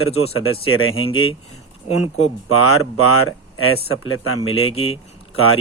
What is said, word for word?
जो सदस्य रहेंगे उनको बार बार असफलता मिलेगी। कार्य